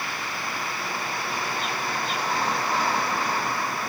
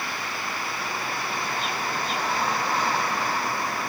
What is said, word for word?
(no speech)